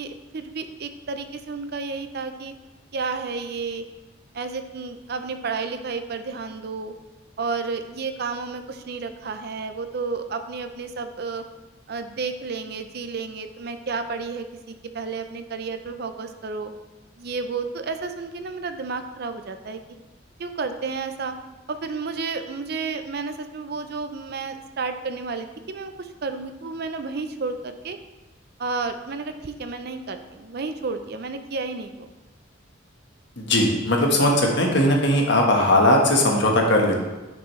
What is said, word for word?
कि फिर भी एक तरीके से उनका यही था कि क्या है ये, ऐसे उम, अपनी पढ़ाई-लिखाई पर ध्यान दो और ये कामों में कुछ नहीं रखा है, वो तो अपने-अपने सब अ अ, देख लेंगे, जी लेंगे, तुम्हें क्या पड़ी है किसी की, पहले अपने करियर पे फ़ोकस करो, ये वो। तो ऐसा सुन के ना मेरा दिमाग ख़राब हो जाता है कि क्यों करते हैं ऐसा? और फिर मुझे मुझे मैंने सच में वो जो मैं स्टार्ट करने वाली थी कि मैं कुछ करूँगी, तो मैंने वहीं छोड़ कर के अ, मैंने कहा ठीक है मैं नहीं करती हूँ, वहीं छोड़ दिया, मैंने किया ही नहीं वो। जी, मतलब समझ सकते हैं कहीं न कहीं आप हालात से समझौता कर रही